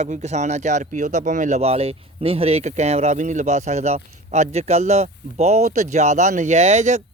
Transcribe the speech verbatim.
ਕੋਈ ਕਿਸਾਨ ਆ ਚਾਰ ਰੁਪਏ ਉਹ ਤਾਂ ਭਾਵੇਂ ਲਵਾ ਲੇ, ਨਹੀਂ ਹਰੇਕ ਕੈਮਰਾ ਵੀ ਨਹੀਂ ਲਵਾ ਸਕਦਾ। ਅੱਜ ਕੱਲ੍ਹ ਬਹੁਤ ਜ਼ਿਆਦਾ ਨਜਾਇਜ਼